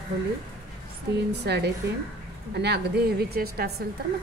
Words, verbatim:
खोली तीन साडेतीन आणि अगदी हेवी चेस्ट असेल तर मग